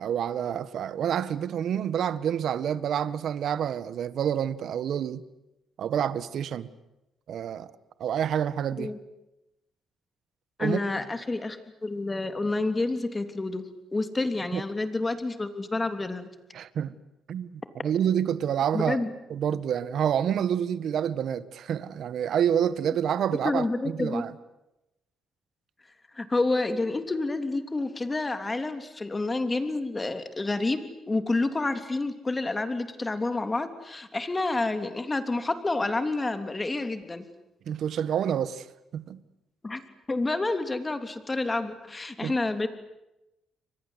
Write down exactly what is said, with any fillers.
او على ف... وانا قاعد في البيت عموما بلعب جيمز على اللاب، بلعب مثلا لعبه زي فالورانت او لول، او بلعب بلاي ستيشن، آه، او اي حاجه من الحاجات دي. انا وممكن اخري اخري في الاونلاين جيمز كانت لودو، وستيل يعني انا لغايه دلوقتي مش ب- مش بلعب غيرها اللودو دي كنت بلعبها بجد. برضه. يعني هو عموما اللودو دي لعبه بنات يعني اي ولد تلاقيه بيلعبها شكرا بيلعبها عشان ربنا انت اللي يخليك. معاه. هو يعني انتوا الولاد ليكوا كده عالم في الاونلاين جيمز آه، غريب، وكلكم عارفين كل الالعاب اللي انتوا بتلعبوها مع بعض. احنا يعني احنا طموحاتنا والعابنا رقيقه جدا. انتوا بتشجعونا بس. بقى بنشجعكم الشطار يلعبوا. احنا